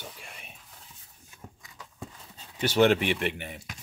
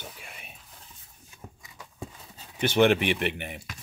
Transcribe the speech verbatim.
Okay. Just let it be a big name.